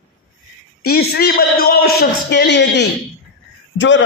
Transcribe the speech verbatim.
तीसरी बद्दुआ उस शख्स के लिए की जो